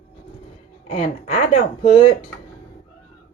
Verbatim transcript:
And I don't put